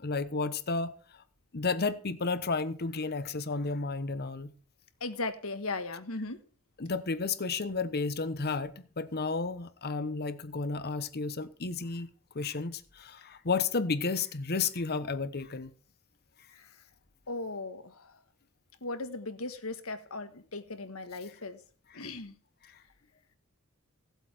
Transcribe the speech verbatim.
Like what's the that that people are trying to gain access on their mind and all. Exactly. Yeah, yeah. Mm-hmm. The previous question were based on that, but now I'm like gonna ask you some easy questions. What's the biggest risk you have ever taken? Oh, what is the biggest risk I've al- taken in my life is